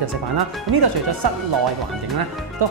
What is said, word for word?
人食飯啦，咁呢度除咗室內環境咧，都